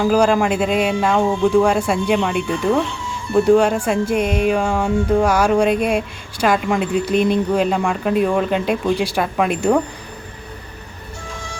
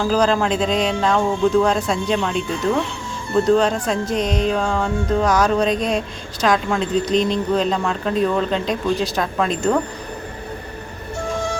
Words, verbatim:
ಮಂಗಳವಾರ ಮಾಡಿದರೆ ನಾವು ಬುಧವಾರ ಸಂಜೆ ಮಾಡಿದ್ದು. ಬುಧವಾರ ಸಂಜೆ ಒಂದು ಆರೂವರೆಗೆ ಸ್ಟಾರ್ಟ್ ಮಾಡಿದ್ವಿ. ಕ್ಲೀನಿಂಗು ಎಲ್ಲ ಮಾಡ್ಕೊಂಡು ಏಳು ಗಂಟೆಗೆ ಪೂಜೆ ಸ್ಟಾರ್ಟ್ ಮಾಡಿದ್ದು.